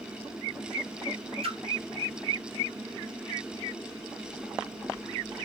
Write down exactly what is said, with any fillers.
(no speech)